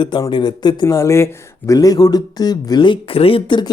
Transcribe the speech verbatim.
தன்னுடைய இரத்தத்தினாலே விலை கொடுத்து விலை கிரயத்திற்கு